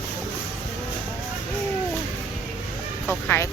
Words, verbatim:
เขาขาย